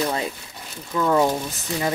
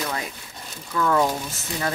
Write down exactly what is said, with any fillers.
like girls, you know,